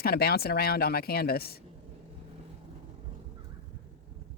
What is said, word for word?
kind of bouncing around on my canvas.